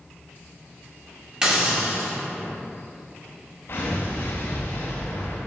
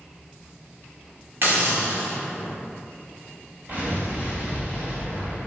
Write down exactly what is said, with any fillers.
(no speech)